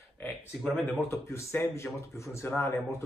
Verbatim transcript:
È sicuramente molto più semplice, molto più funzionale, molto